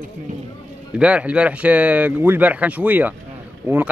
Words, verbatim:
البارح البارح والبارح كان شويه